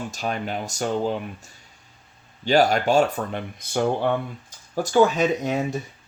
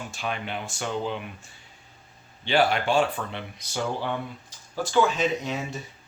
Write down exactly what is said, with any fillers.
time now. So, um, yeah, I bought it from him. So, um, let's go ahead and